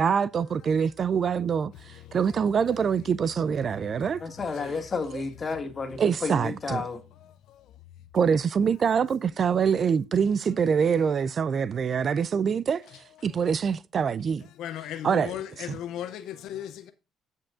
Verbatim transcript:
Emiratos, porque él está jugando, creo que está jugando para un equipo de Saudi Arabia, ¿verdad? O sea, Arabia Saudita, y por eso fue Exacto. invitado. Por eso fue invitado, porque estaba el, el príncipe heredero de, Saudi, de Arabia Saudita, y por eso estaba allí. Bueno, el Ahora, rumor, el rumor de que se dice que